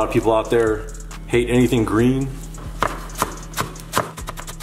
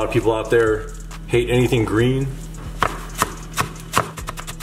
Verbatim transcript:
A lot of people out there hate anything green.